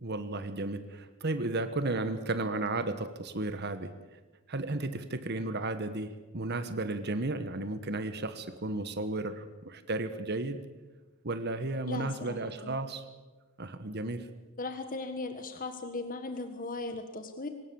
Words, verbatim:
والله جميل. طيب إذا كنا يعني نتكلم عن عادة التصوير هذه، هل أنتِ تفتكري إنه العادة دي مناسبة للجميع؟ يعني ممكن أي شخص يكون مصوِّر محترف جيد والّا هي لا مناسبة صراحةً. لأشخاص أها، جميل. صراحةً يعني الأشخاص اللي ما عندهم هواية للتصوير